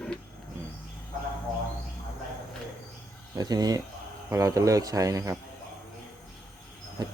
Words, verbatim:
แล้วทีนี้พอเราจะเลิกใช้นะครับ